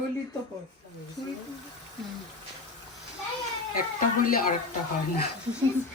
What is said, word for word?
একটা হইলে আরেকটা হয় না।